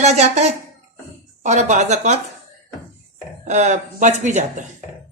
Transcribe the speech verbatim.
जाता है और बाज़ औक़ात बच भी जाता है।